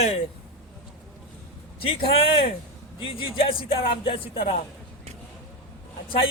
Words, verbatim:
ठीक है जी जी, जय सीताराम जय सीताराम। अच्छा